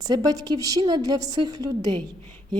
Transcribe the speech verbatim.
Це батьківщина для всіх людей,